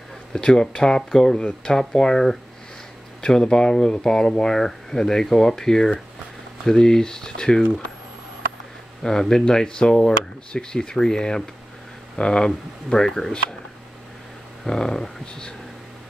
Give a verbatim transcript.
The two up top go to the top wire, two on the bottom go to the bottom wire, and they go up here to these two uh, Midnight Solar sixty-three amp um, breakers. Uh, which is